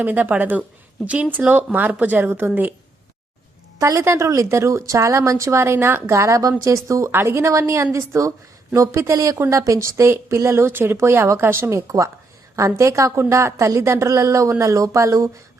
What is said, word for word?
మీద పడదు, జీన్స్లో మార్పు జరుగుతుంది. తల్లిదండ్రులిద్దరూ చాలా మంచివారైనా గారాబం చేస్తూ అడిగినవన్నీ అందిస్తూ నొప్పి తెలియకుండా పెంచితే పిల్లలు చెడిపోయే అవకాశం ఎక్కువ. అంతేకాకుండా తల్లిదండ్రులలో ఉన్న లోపాలు